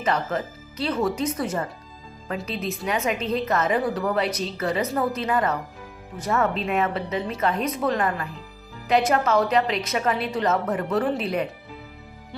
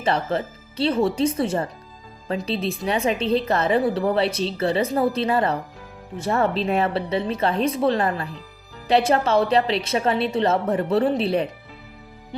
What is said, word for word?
ताकद की होतीच तुझ्यात, पण ती दिसण्यासाठी हे कारण उद्भवायची गरज नव्हती ना राव. तुझ्या अभिनयाबद्दल मी काहीच बोलणार नाही. त्याच्या पावत्या प्रेक्षकांनी तुला भरभरून दिल्यात.